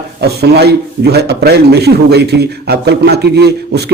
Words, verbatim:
और सुनवाई जो है अप्रैल में ही हो गई थी। आप कल्पना कीजिए उसके